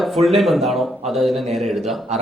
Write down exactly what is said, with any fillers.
Full name എന്താണോ അത് അതിനെ നേരെ എഴുതുക.